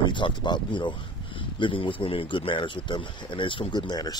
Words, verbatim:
He talked about, you know, living with women in good manners with them, and it's from good manners.